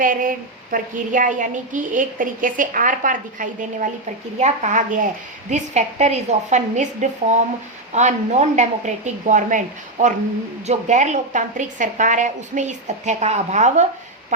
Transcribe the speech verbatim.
Parade प्रक्रिया यानी कि एक तरीके से आर पार दिखाई देने वाली प्रक्रिया कहा गया है। This factor is often missed form a non democratic government, और जो गैर लोकतांत्रिक सरकार है उसमें इस तथ्य का अभाव